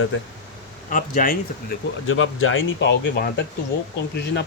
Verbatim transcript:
आप जा ही नहीं सकते। देखो जब आप जा ही नहीं पाओगे वहाँ तक तो वो कंक्लूजन आप